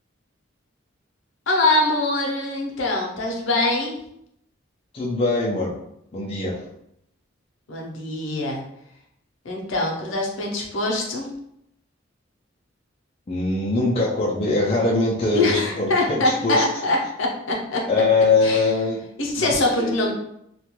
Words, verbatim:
Olá, amor. Então, estás bem? Tudo bem, amor. Bom dia. Bom dia. Então, acordaste bem disposto? Nunca acordo bem, é raramente a vez que acordo bem disposto. Ah, Isto é só porque não.